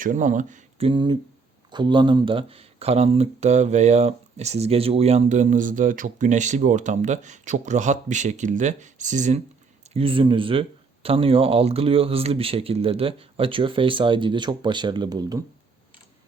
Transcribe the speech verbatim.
açıyorum ama günlük kullanımda, karanlıkta veya siz gece uyandığınızda çok güneşli bir ortamda çok rahat bir şekilde sizin yüzünüzü tanıyor, algılıyor, hızlı bir şekilde de açıyor. Face I D'de çok başarılı buldum.